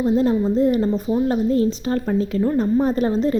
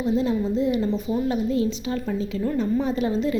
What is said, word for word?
வந்து நம்ம வந்து நம்ம ஃபோனில் வந்து இன்ஸ்டால் பண்ணிக்கணும். நம்ம அதில் வந்து